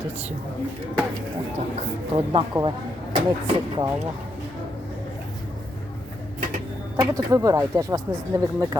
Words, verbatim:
Отак, то однакове не цікаво. Та ви тут вибирайте, я ж вас не, не вимикаю.